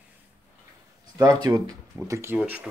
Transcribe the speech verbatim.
Ставьте вот, вот такие вот штуки.